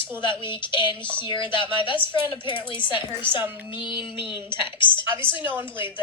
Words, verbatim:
school that week and hear that my best friend apparently sent her some mean, mean text. Obviously, no one believed it.